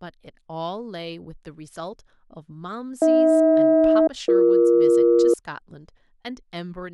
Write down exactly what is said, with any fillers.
but it all lay with the result of Malmsea's and Papa Sherwood's visit to Scotland and Ember